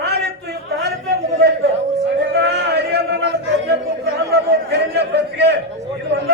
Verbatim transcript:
ಕಾಲಿತ್ತು ಕಾಲಕ್ಕೆ ಮುಗಿದೋಯ್ತು.